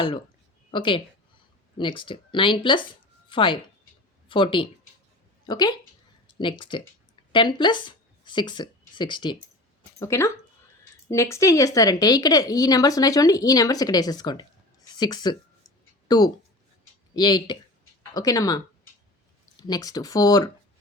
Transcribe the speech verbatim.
Twelve. Okay, next nine plus five fourteen. Okay, next ten plus six sixteen. ఓకేనా, next ఏం చేస్తారంటే ఇక్కడ ఈ నెంబర్స్ ఉన్నాయి చూడండి, ఈ నెంబర్స్ ఇక్కడ వేసేసుకోండి. Six two eight. ఓకేనమ్మా, నెక్స్ట్ ఫోర్